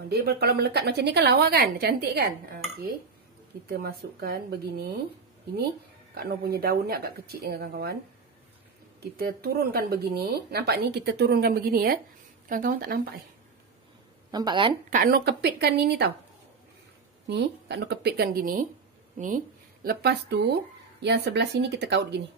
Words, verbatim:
Dia kalau melekat macam ni kan lawa kan? Cantik kan? Ha, okey. Kita masukkan begini. Ini Kak Noh punya daunnya agak kecil ya kawan-kawan. Kita turunkan begini. Nampak ni kita turunkan begini ya. Kawan-kawan tak nampak eh? Nampak kan? Kak Noh kepitkan ini tau. Ni, Kak Noh kepitkan gini. Ni. Lepas tu, yang sebelah sini kita kaut gini.